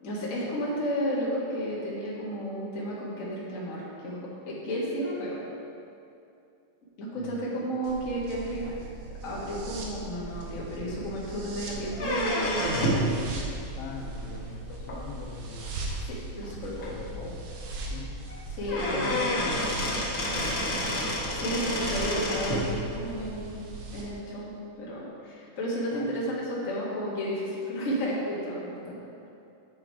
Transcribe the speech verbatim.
O sea, es como este loco que tenía como un tema con Kendrick Lamar, que, ojo, eh, que él sí rapeó. ¿No escuchaste como que Kendrick abrió como, no, no abrió, pero hizo como el tour de la fiesta de Drake? Ah, sí, el Super Bowl. Sí, sí, en el show, pero, pero si no te interesan esos temas, como que es difícil que lo hayas escuchado, en verdad.